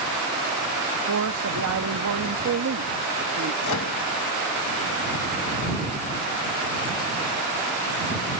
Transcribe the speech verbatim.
or supplying one for lease.